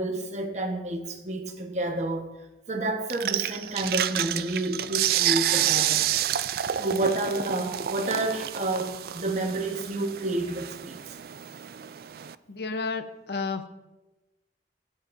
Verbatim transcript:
will sit and make sweets together. So that's a different kind of memory to create together. So what are uh, what are uh, the memories you create with sweets? There are uh,